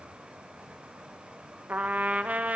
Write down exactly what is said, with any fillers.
(no speech)